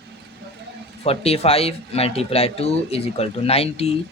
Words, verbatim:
forty-five multiplied two is equal to ninety.